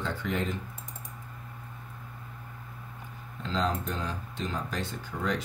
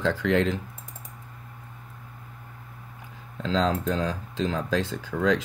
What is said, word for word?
got created. And now I'm gonna do my basic correction.